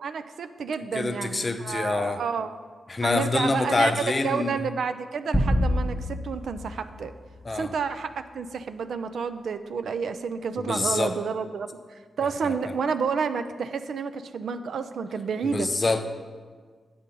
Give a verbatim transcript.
انا كسبت جدا كده انت يعني كسبتي. اه اه احنا هنرجع فضلنا بقى نعمل الجولة اللي متعادلين. بعد كده لحد ما انا كسبت وانت انسحبت. بس انت اه حقك تنسحب بدل ما تقعد تقول اي اسامي كده تطلع غلط بالظبط غلط غلط. انت اصلا وانا بقولها ما تحس ان هي ما كانتش في دماغك اصلا، كانت بعيدة. بالظبط